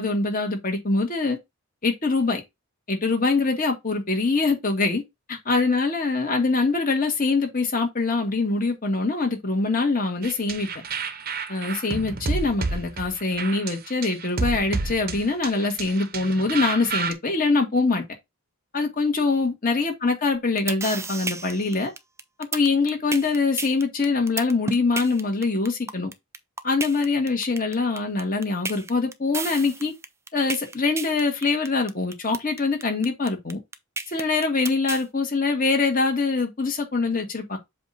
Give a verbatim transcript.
ஒன்பதாவது படிக்கும்போது எட்டு ரூபாய் எட்டு ரூபாய்ங்கிறதே அப்போ ஒரு பெரிய தொகை. அதனால அது நண்பர்கள்லாம் சேர்ந்து போய் சாப்பிடலாம் அப்படின்னு முடிவு பண்ணோம்னா, அதுக்கு ரொம்ப நாள் நான் வந்து சேமிப்பேன். அ சேமிச்சு நமக்கு அந்த காச எண்ணி வச்சு அது எட்டு ரூபாய் ஆயிடுச்சு அப்படின்னா, நாங்கலாம் சேர்ந்து போடும்போது நானும் சேர்ந்துப்பேன். இல்லன்னா நான் போமாட்டேன். அது கொஞ்சம் நெறைய பணக்கார பிள்ளைகள் தான் இருப்பாங்க அந்த பள்ளியில. அப்போ எங்களுக்கு வந்து அத சேமிச்சு நம்மளால முடியுமான்னு முதல்ல யோசிக்கணும். அந்த மாரியான விஷயங்கள்லாம் நல்லா ஞாபகம் இருக்கும். அது போன அன்னைக்கு அ ஸ் ரெண்டு ஃப்ளேவர் தான் இருக்கும். சாக்லேட் வந்து கண்டிப்பா இருக்கும். சில நேரம் வெண்ணிலா இருக்கும். சில நேரம் வேற ஏதாவது புதுசா கொண்டு வந்து வச்சிருப்பாங்க.